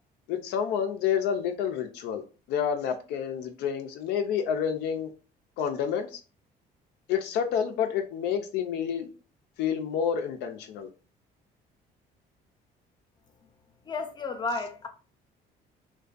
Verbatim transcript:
With someone, there's a little ritual. There are napkins, drinks, maybe arranging condiments. It's subtle, but it makes the meal feel more intentional. Yes, you're right.